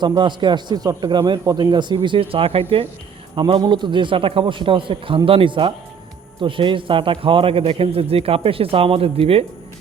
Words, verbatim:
তো আমরা আজকে আসছি চট্টগ্রামের পতেঙ্গা সি বিচে চা খাইতে। আমরা মূলত যে চাটা খাবো সেটা হচ্ছে খানদানি চা। তো সেই চাটা খাওয়ার আগে দেখেন যে যে কাপে সে চা আমাদের দিবে